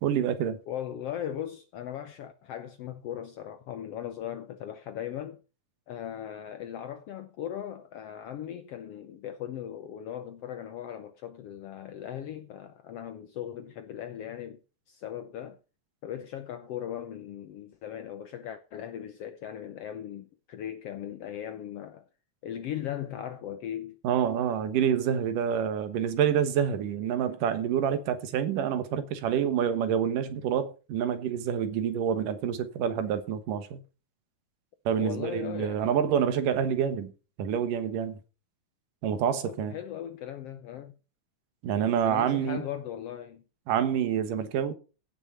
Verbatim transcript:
قول لي بقى كده. والله بص، انا بعشق حاجه اسمها الكوره الصراحه، من وانا صغير بتابعها دايما. آه اللي عرفني على الكوره آه عمي كان بياخدني ونقعد نتفرج انا وهو على ماتشات ال- الاهلي، فانا من صغري بحب الاهلي يعني السبب ده. فبقيت اشجع الكوره بقى من زمان، او بشجع الاهلي بالذات يعني من ايام تريكا، من ايام آه، الجيل ده انت عارفه اكيد. اه اه جيلي الذهبي ده بالنسبه لي ده الذهبي، انما بتاع اللي بيقولوا عليه بتاع التسعين ده انا ما اتفرجتش عليه وما ما جابولناش بطولات، انما الجيل الذهبي الجديد هو من ألفين وستة بقى لحد ألفين واتناشر. فبالنسبه لي والله اه ال- انا يعني. برضه انا بشجع الاهلي جامد، اهلاوي جامد يعني، ومتعصب طب كمان. حلو قوي الكلام ده، ها. يعني انا ونفس الحال عمي برضه والله. عمي زملكاوي،